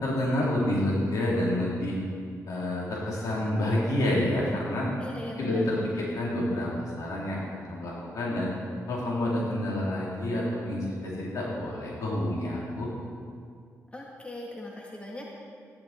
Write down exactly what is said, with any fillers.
terdengar lebih lega dan lebih, eee, terkesan bahagia ya, karena Iya mungkin udah bener. terpikirkan beberapa saran yang akan kamu lakukan dan kalau kamu ada kendala lagi atau pengen cerita-cerita boleh kok hubungi aku. Oke, terima kasih banyak